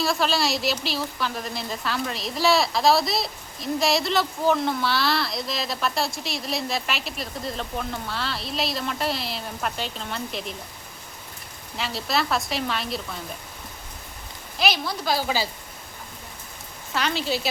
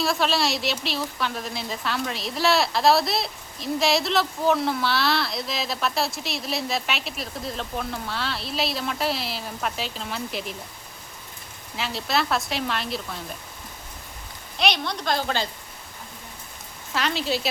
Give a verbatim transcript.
நீங்கள் சொல்லுங்கள் இது எப்படி யூஸ் பண்ணுறதுன்னு இந்த சாம்பிராணி. இதில் அதாவது இந்த இதில் போடணுமா, இதை இதை பற்ற வச்சுட்டு இதில் இந்த பேக்கெட்டில் இருக்குது இதில் போடணுமா, இல்லை இதை மட்டும் பற்ற வைக்கணுமான்னு தெரியல. நாங்கள் இப்போ தான் ஃபஸ்ட் டைம் வாங்கியிருக்கோம். இதை ஏய் மூந்து பார்க்கக்கூடாது, சாமிக்கு வைக்க